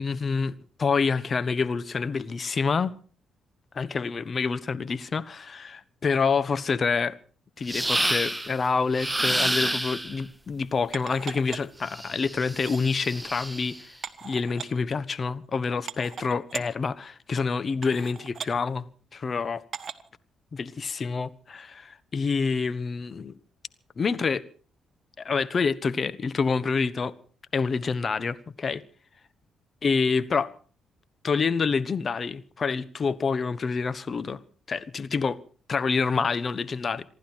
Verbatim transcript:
Mhm. Poi anche la Mega Evoluzione è bellissima. Anche la Mega Evoluzione è bellissima. Però forse tre, ti direi forse Rowlet a livello proprio di, di Pokémon. Anche perché mi piace, ah, letteralmente unisce entrambi gli elementi che mi piacciono, ovvero Spettro e Erba, che sono i due elementi che più amo. Proprio bellissimo. E, mm, mentre, vabbè, tu hai detto che il tuo Pokémon preferito è un leggendario, ok? E però, togliendo i leggendari, qual è il tuo Pokémon preferito in assoluto? Cioè, tipo, tipo tra quelli normali, non leggendari.